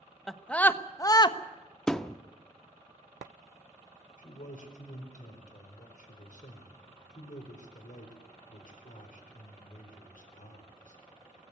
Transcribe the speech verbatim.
was too intent on what she was saying to notice the light which flashed in the waiter's eyes.